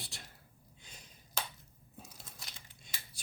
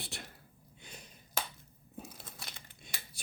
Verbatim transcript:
So